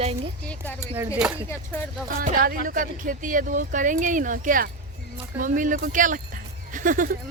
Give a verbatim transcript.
जाएंगे छोड़ दो। हाँ दादी लोग का तो खेती है तो वो करेंगे ही ना क्या, मम्मी लोग को क्या लगता है।